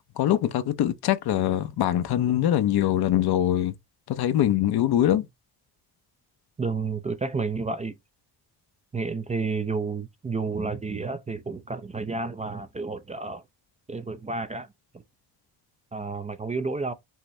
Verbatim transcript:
Có lúc người ta cứ tự trách là bản thân rất là nhiều lần rồi. Tôi thấy mình yếu đuối lắm. Đừng tự trách mình như vậy. Nghiện thì dù dù là gì á thì cũng cần thời gian và sự hỗ trợ để vượt qua cả. À, mày không yếu đuối đâu.